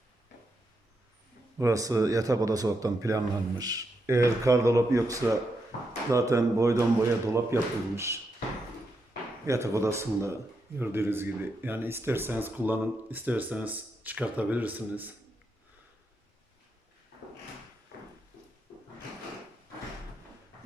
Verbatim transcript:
Burası yatak odası olarak planlanmış. Eğer gardırop yoksa zaten boydan boya dolap yapılmış. Yatak odasında gördüğünüz gibi. Yani isterseniz kullanın, isterseniz çıkartabilirsiniz.